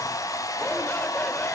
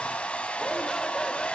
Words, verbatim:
(no speech)